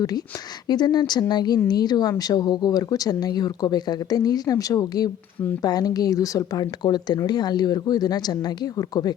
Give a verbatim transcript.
ರೀ ಇದನ್ನು ಚೆನ್ನಾಗಿ ನೀರು ಅಂಶ ಹೋಗೋವರೆಗೂ ಚೆನ್ನಾಗಿ ಹುರ್ಕೋಬೇಕಾಗುತ್ತೆ. ನೀರಿನ ಅಂಶ ಹೋಗಿ ಪ್ಯಾನಿಗೆ ಇದು ಸ್ವಲ್ಪ ಅಂಟ್ಕೊಳ್ಳುತ್ತೆ ನೋಡಿ, ಅಲ್ಲಿವರೆಗೂ ಇದನ್ನು ಚೆನ್ನಾಗಿ ಹುರ್ಕೋಬೇಕು.